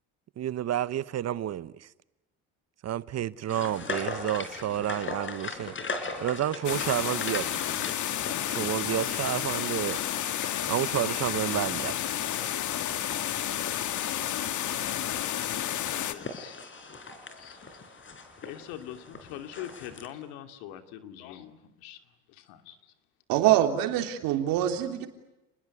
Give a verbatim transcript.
میدونه بقیه فعلا مهم نیست. مثلا پدرام، بهزاد، سارنگ، امیرحسین. به نظرم شما شهروند زیاد شما زیاد شهرونده. همون چهارش هم بهم برمیگرد. بهزاد لطفا چالش رو به پدرام بده، من صحبت روز رو میخوام بشنوم. آقا ولش کن بازی دیگه.